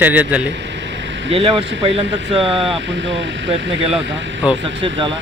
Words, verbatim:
शर्यत झाली? गेल्या वर्षी पहिल्यांदाच आपण जो प्रयत्न केला होता हो सक्सेस झाला.